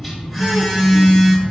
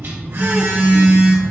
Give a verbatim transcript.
Hi.